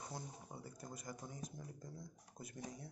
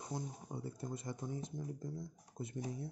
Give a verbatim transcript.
Phone और देखते हैं कुछ है तो नहीं इसमें डिब्बे में, कुछ भी नहीं है।